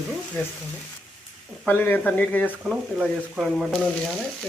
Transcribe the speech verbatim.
వేసుకోవాలి. పల్లీలు ఎంత నీట్గా చేసుకున్నాం ఇలా చేసుకోవాలన్నమాట. తీయాలి